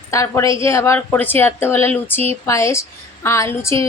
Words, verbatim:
তারপরে এই যে আবার করেছি রাত্রেবেলা লুচি পায়েস আর লুচি